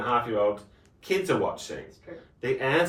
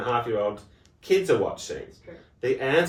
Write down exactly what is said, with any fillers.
half-year-old kids are watching. The answer